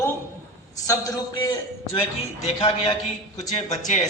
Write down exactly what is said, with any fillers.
तो शब्द रूप में जो है कि देखा गया कि कुछ बच्चे